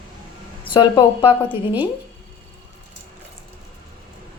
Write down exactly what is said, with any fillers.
ಸ್ವಲ್ಪ ಉಪ್ಪು ಹಾಕೋತಿದ್ದೀನಿ.